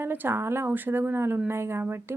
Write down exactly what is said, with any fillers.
చాలా ఔషధ గుణాలు ఉన్నాయి కాబట్టి